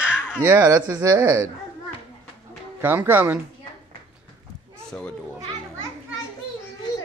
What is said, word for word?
Yeah, that's his head. Come coming. So adorable.